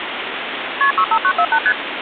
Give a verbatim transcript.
(no speech)